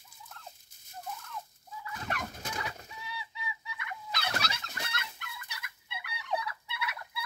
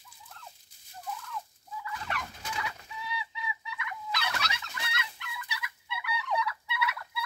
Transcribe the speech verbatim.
(no speech)